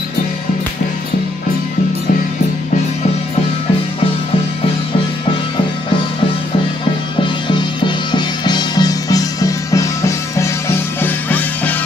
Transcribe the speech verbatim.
(no speech)